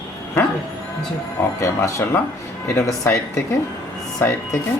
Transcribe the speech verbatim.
হ্যাঁ ওকে মাশাআল্লাহ। এটা হলো সাইড থেকে সাইড থেকে